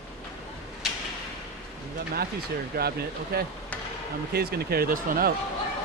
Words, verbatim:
We've got Matthews here grabbing it. Okay. Now McKay's going to carry this one out.